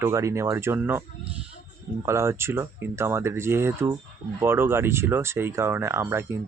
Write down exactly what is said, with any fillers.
ছোট্ট গাড়ি নেওয়ার জন্য বলা হচ্ছিল, কিন্তু আমাদের যেহেতু বড় গাড়ি ছিল সেই কারণে আমরা কিন্তু